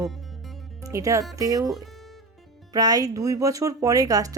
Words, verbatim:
এটাতেও প্রায় দুই বছর পরে গাছটা